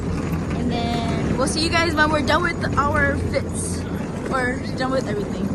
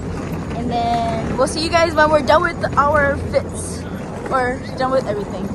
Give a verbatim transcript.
And then we'll see you guys when we're done with our fits or done with everything.